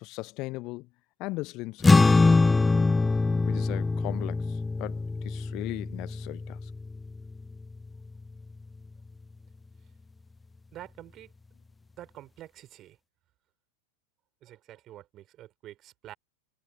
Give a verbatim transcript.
so sustainable and resilient cities, which is a complex, but it is really necessary task. That complete that complexity is exactly what makes earthquakes